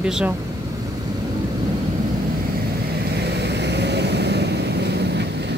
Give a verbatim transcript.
Бежал.